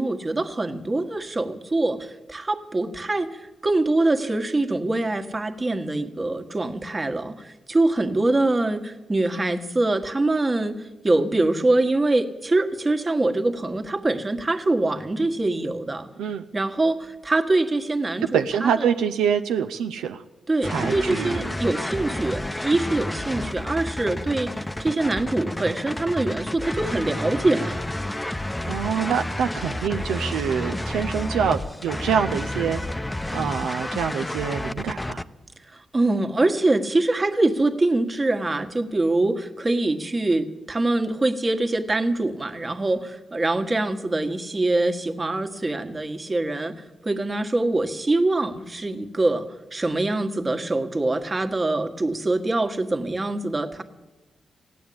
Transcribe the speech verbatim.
我觉得很多的手作，它不太更多的其实是一种为爱发电的一个状态了。就很多的女孩子，她们有，比如说，因为其实其实像我这个朋友，她本身她是玩这些游的，嗯，然后她对这些男主，本身她对这些就有兴趣了。对，对这些有兴趣，一是有兴趣，二是对这些男主本身他们的元素他就很了解。哦，那那肯定就是天生就要有这样的一些，呃，这样的一些灵感了。嗯，而且其实还可以做定制啊，就比如可以去，他们会接这些单主嘛，然后然后这样子的一些喜欢二次元的一些人会跟他说，我希望是一个什么样子的手镯，它的主色调是怎么样子的，它